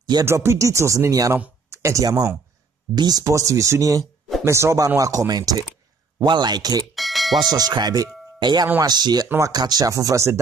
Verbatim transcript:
Ye drop it details ni niano eti amount. This post T V sunye me soba no comment it, wa like it, wa subscribe it, e ya no wa share no wa catch afofra se